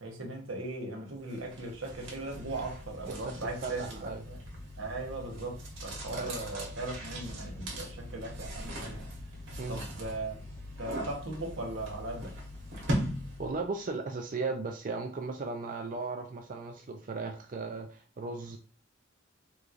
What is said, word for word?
بحيث ان انت ايه لما تشوف الاكل بشكل كده ده تجوع اكتر او انت عايز تاكل. ايوه بالظبط. فالحوار فعلا مهم يعني شكل الاكل. طب انت بتعرف تطبخ ولا على قدك؟ والله بص الاساسيات بس، يعني ممكن مثلا اللي هو اعرف مثلا اسلق فراخ، آه، رز